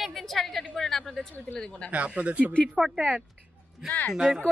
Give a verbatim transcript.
একদিন শাড়ি টাড়ি পরে আপনাদের ছবি তুলে দেব না। হ্যাঁ আপনাদের ছবি টিট ফর ট্যাট না